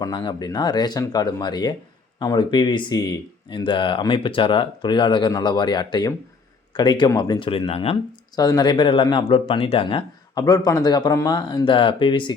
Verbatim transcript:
பண்ணாங்க அப்படின்னா ration card மாதிரியே நம்மளுக்கு பிவிசி இந்த அமைப்புச்சாரா தொழிலாளர்கள் நல வாரிய அட்டையும் கிடைக்கும் அப்படின்னு சொல்லியிருந்தாங்க. ஸோ அது நிறைய பேர் எல்லாமே அப்லோட் பண்ணிட்டாங்க. அப்லோட் பண்ணதுக்கப்புறமா இந்த பிவிசி